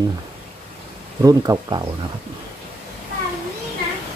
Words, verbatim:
รุ่นเก่าๆนะครับ